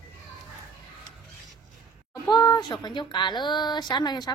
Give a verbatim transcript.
Apa, sok kan juga le, sana ya.